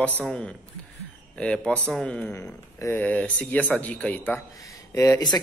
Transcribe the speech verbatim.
possam, é, possam é, seguir essa dica aí, tá? É, esse aqui